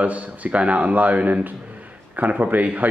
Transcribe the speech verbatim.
obviously going out on loan and kind of probably